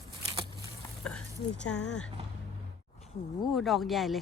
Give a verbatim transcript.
นี่จ้าโอ้ดอกใหญ่เลย